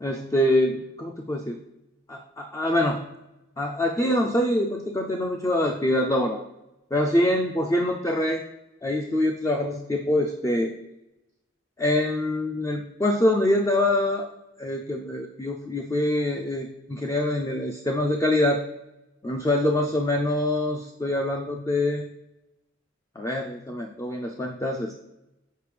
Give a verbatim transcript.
Este, ¿cómo te puedo decir? Ah ah ah, bueno, a aquí donde estoy prácticamente no hay mucha actividad laboral, pero sí en por sí en Monterrey, ahí estuve yo trabajando hace tiempo, este, en el puesto donde yo andaba, eh, que, eh, yo fui yo fui, eh, ingeniero en el sistemas de calidad, un sueldo más o menos, estoy hablándote, a ver, déjame, hago bien las cuentas,